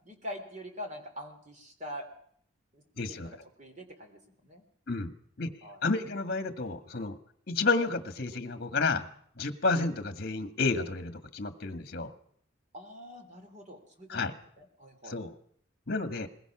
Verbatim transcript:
理解っていうよりかはなんか暗記したですよね。得意でって感じですもんね。うん。で、アメリカの場合だと、その、一番良かった成績の子から、じゅっパーセントが全員 A が取れるとか決まってるんですよ。ああ、なるほど。そういう感はい。じなんですね。はいはい。そう。なので、